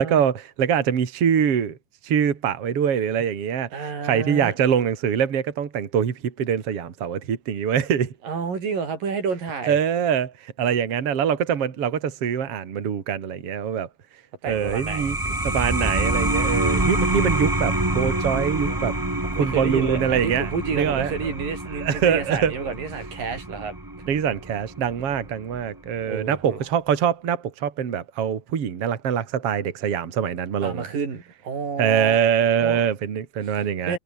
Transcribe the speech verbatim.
แล้วก็แล้วก็อาจจะมีชื่อชื่อปะไว้ด้วยหรืออะไรอย่างเงี้ยอ่ใครที่อยากาจะลงหนังสือเล่มนี้ก็ต้องแต่งตัวฮิปๆไปเดินสยามเสาร์อาทิตย์อย่างนี้ไว้ เอาจริงเหรอครับเพื่อให้โดนถ่ายเอออะไรอย่างนั้นนะแล้วเราก็จะมาเราก็จะซื้อมาอ่านมาดูกันอะไรเงี้ยว่าแบบเอแต่งอประมาณไหนมีประมาณไหนอะไรเงี้ยเออนี่มันนี่มันยุคแบบโบจอยยุคแบบคุไม่ณเคบยอลได้ยินลูเลยนอะไรอันอนี้ย่างผมเงี้ยพูดจริงนึนะกผอมอกไหม ไม่เคยได้ยินนิตยนินิตยสารนี้มาก่อนนิตยสารแคชเหรอครับนิสสันแคชดังมากดังมากเออโอ้หน้าปกเขาชอบเขาชอบหน้าปกชอบเป็นแบบเอาผู้หญิงน่ารักน่ารักสไตล์เด็กสยามสมัยนั้นมาลเอางมาขึ้นอ๋อ เออเป็นเป็นประมาณอย่างนั้น